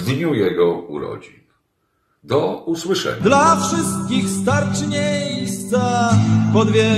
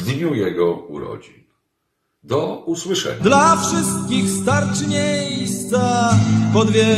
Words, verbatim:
w dniu jego urodzin. Do usłyszenia. Dla wszystkich starczy miejsca po dwie